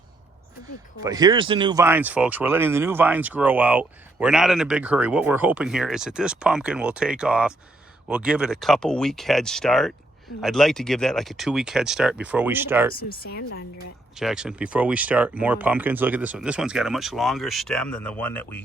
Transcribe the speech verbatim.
Cool. But here's the new vines, folks. We're letting the new vines grow out. We're not in a big hurry. What we're hoping here is that this pumpkin will take off. We'll give it a couple week head start. Mm-hmm. I'd like to give that like a two week head start before we start. Some sand under it. Jackson, before we start more oh. pumpkins, look at this one. This one's got a much longer stem than the one that we